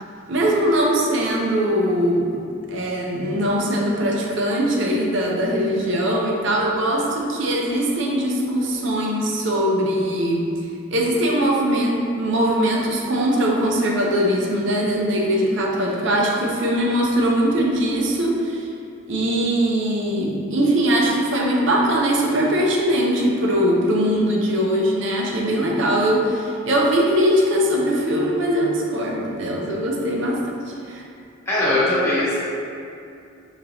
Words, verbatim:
Mesmo não sendo, é, não sendo praticante aí da, da religião e tal, eu gosto que existem discussões sobre... Existem movimento, movimentos contra o conservadorismo, né, dentro da Igreja Católica. Eu acho que o filme mostrou muito disso e, enfim, acho que foi muito bacana e super pertinente pro, pro mundo de hoje, né? Achei bem legal. Eu, eu vi críticas sobre o filme, mas eu discordo delas. Eu gostei bastante. É, não, eu também, assim.